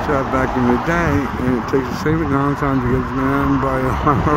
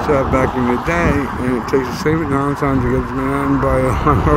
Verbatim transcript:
Shot back in the day, and it takes the same amount of time to get the man by a